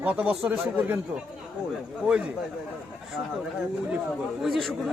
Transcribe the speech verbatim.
গত বছরের শুকুর কিন্তু ওই যে ওই যে শুকুর